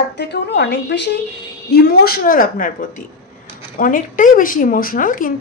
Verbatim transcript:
তার থেকে উনি অনেক বেশি ইমোশনাল আপনার প্রতি, অনেকটাই বেশি ইমোশনাল। কিন্তু